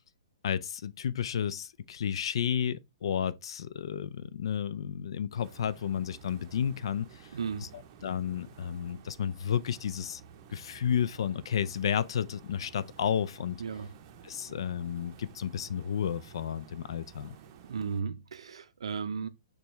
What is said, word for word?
als typisches Klischeeort, äh, ne, im Kopf hat, wo man sich dran bedienen kann, Mhm. sondern, ähm, dass man wirklich dieses Gefühl von: Okay, es wertet 'ne Stadt auf und Ja. es, ähm, gibt so 'n bisschen Ruhe vor dem Alltag. Mhm. Ähm